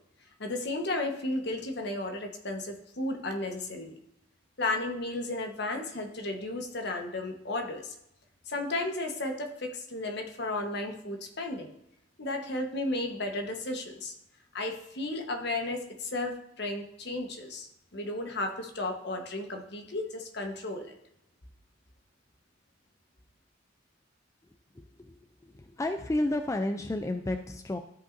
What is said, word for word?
At the same time, I feel guilty when I order expensive food unnecessarily. Planning meals in advance help to reduce the random orders. Sometimes I set a fixed limit for online food spending. That helped me make better decisions. I feel awareness itself brings changes. We don't have to stop ordering completely, just control it. I feel the financial impact strong.